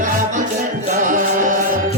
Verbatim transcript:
Ramachandra